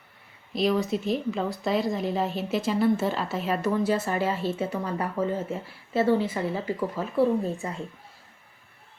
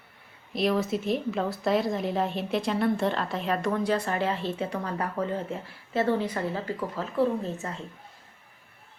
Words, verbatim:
व्यवस्थित हे ब्लाऊज तयार झालेलं आहे. त्याच्यानंतर आता ह्या दोन ज्या साड्या आहेत त्या तुम्हाला दाखवल्या होत्या त्या दोन्ही साडीला पिको फॉल करून घ्यायचं आहे.